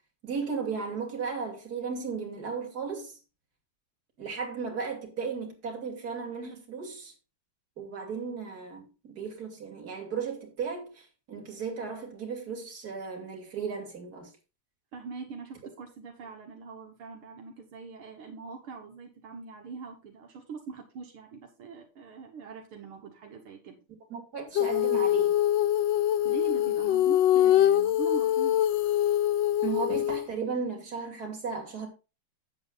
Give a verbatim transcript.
دي كانوا بيعلموكي بقى الفريلانسنج من الاول خالص، لحد ما بقى تبدأي انك تاخدي فعلا منها فلوس. وبعدين آه، بيخلص يعني يعني البروجكت بتاعك انك ازاي تعرفي تجيبي فلوس آه، من الفريلانسنج اصلا. فاهماكِ، أنا شُفت الكورس ده فعلًا، اللي هو فعلًا بيعلّمِك إزاي آآ المواقع وإزاي تتعاملي عليها وكده، شُفته بس ما خدتوش يعني، بس آآ عرفت إن موجود حاجة زي كده. ما لحقتش اقدم عليه. ليه؟ ده بيبقى موجود موجود على طول. ما هو بيفتح تقريبا في شهر خمسة او شهر